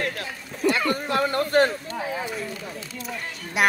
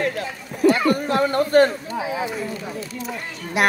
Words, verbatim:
না